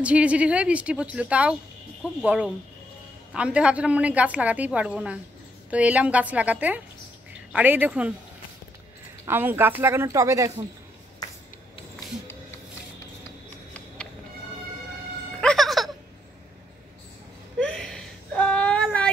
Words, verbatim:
ঝিরিঝিরি হয়ে বৃষ্টি পড়ছিল, তাও খুব গরম। আমি তো ভাবছিলাম মনে গাছ লাগাতেই পারবো না, তো এলাম গাছ লাগাতে। আর এই দেখুন আমার গাছ লাগানোর টবে দেখুন,